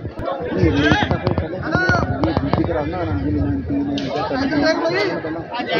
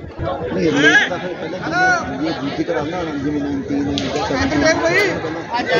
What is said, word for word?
ये जीती कर